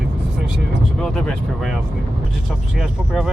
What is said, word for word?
W sensie, żeby odebrać prawo jazdy. Będzie czas przyjechać po prawo